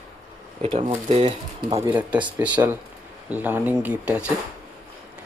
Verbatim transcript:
এটার মধ্যে ভাবির একটা স্পেশাল লার্নিং গিফট আছে,